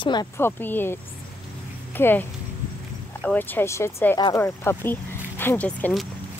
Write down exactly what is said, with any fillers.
My puppy is. Okay. Which I should say our puppy. I'm just kidding.